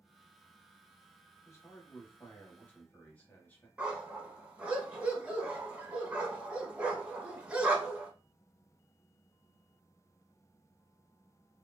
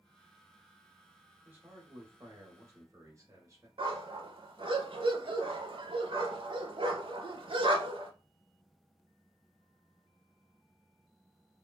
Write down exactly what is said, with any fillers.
This hardwood fire wasn't very satisfactory.